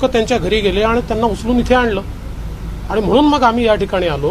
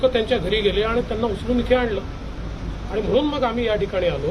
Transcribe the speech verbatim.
त्यांच्या घरी गेले आणि त्यांना उचलून इथे आणलं आणि म्हणून मग आम्ही या ठिकाणी आलो.